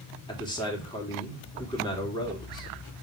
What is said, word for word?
at the side of Carlene, Cucametto Rose.